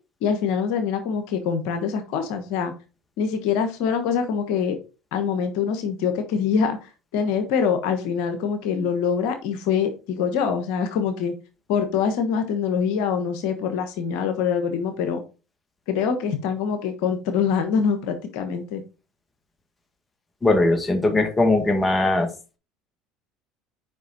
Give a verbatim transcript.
y al final uno termina como que comprando esas cosas, o sea, ni siquiera fueron cosas como que al momento uno sintió que quería tener, pero al final como que lo logra y fue, digo yo, o sea, es como que por todas esas nuevas tecnologías o no sé, por la señal o por el algoritmo, pero creo que están como que controlándonos prácticamente. Bueno, yo siento que es como que más